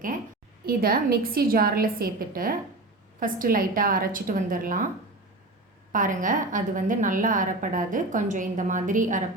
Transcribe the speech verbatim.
Okay, இதை mixie ஜாரில் சேர்த்துட்டு ஃபஸ்ட்டு லைட்டாக அரைச்சிட்டு வந்துடலாம். பாருங்கள், அது வந்து நல்லா அரைப்படாது, கொஞ்சம் இந்த மாதிரி அரைப்ப